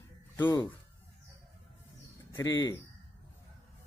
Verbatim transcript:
two, three,